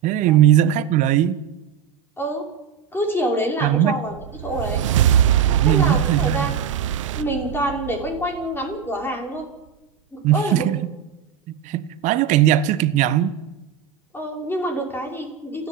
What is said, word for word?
Thế thì mình dẫn khách vào đấy, Ừ, cứ chiều đến là cứ làm cho hết vào những cái chỗ đấy. Thế mình hết là cái thời thời gian. gian mình toàn để quanh quanh ngắm cửa hàng thôi, bực ơi là bực. Bao nhiêu cảnh đẹp chưa kịp ngắm. Ờ, nhưng mà được cái thì đi